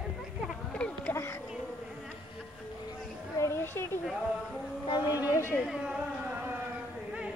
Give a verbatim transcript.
Video shooting. The video shoot.